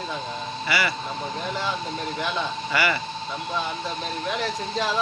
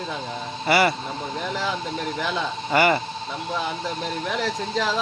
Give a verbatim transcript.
நம்ம வேலை அந்த மாதிரி வேலை நம்ம அந்த மாதிரி வேலையை செஞ்சாதான்